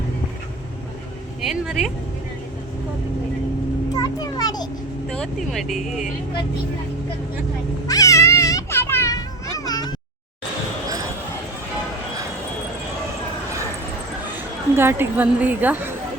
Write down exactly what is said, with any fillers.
ಏನ್ ಮರಿ? ತೋತಿ ಮಡಿ. ಘಾಟಿಗೆ ಬಂದ್ವಿ. ಈಗ